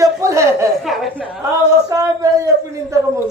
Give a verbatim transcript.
చెప్పలే ఒక చెప్పి ఇంతకు ముందు